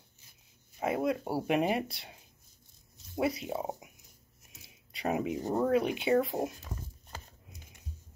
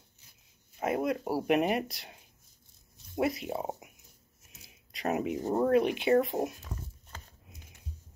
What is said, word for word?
I would open it with y'all. Trying to be really careful.